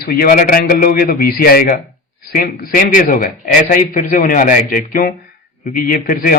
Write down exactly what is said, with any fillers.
ये वाला ट्रायंगल लोगे तो बीसी आएगा। सेम सेम केस होगा, ऐसा ही फिर से होने वाला है एग्जैक्ट। क्यों? क्योंकि ये फिर से